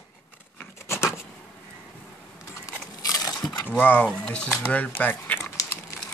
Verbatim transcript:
Wow, this is well packed.